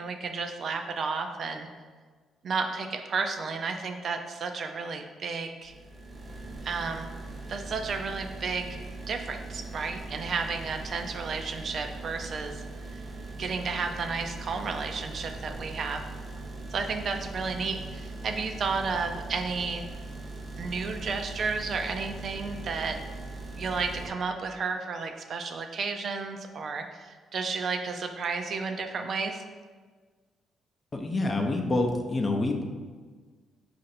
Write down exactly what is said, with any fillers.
and we can just laugh it off and not take it personally. And I think that's such a really big, um, that's such a really big difference, right? In having a tense relationship versus getting to have the nice, calm relationship that we have. So I think that's really neat. Have you thought of any new gestures or anything that you like to come up with her for like special occasions, or does she like to surprise you in different ways? Uh, Yeah, we both, you know, we